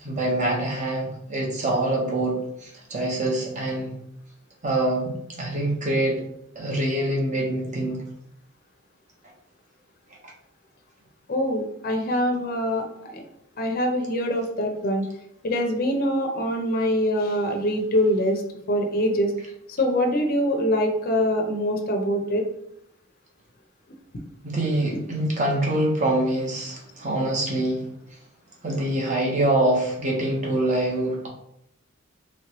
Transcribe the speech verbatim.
by Matt Ham. It's all about choices, and uh, I think great really made me think. Oh, I have uh, I, I have heard of that one. It has been uh, on my uh, read to list for ages. So, what did you like uh, most about it? The control promise, honestly, the idea of getting to live